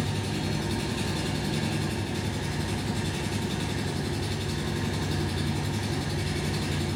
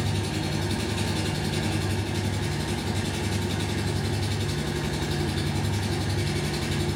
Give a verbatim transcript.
(no speech)